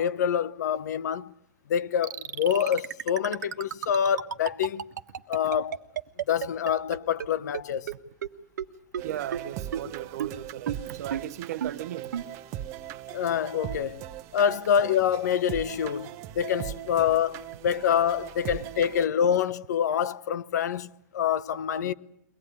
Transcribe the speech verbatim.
April or uh, May month. They ca- bo- uh, so many people are betting uh, thus, uh, that particular matches. Yeah, I guess what you told is correct. So I guess you can continue. Uh, okay, that's the uh, major issue. They can uh, make, uh, they can take a loans to ask from friends uh, some money